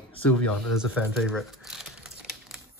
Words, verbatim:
Sylveon is a fan favorite.